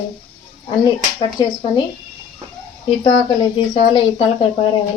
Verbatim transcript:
అన్నీ కట్ చేసుకొని ఈ తోకలు తీసేవాళ్ళు ఈ తలకాయ పారేవాళ్ళు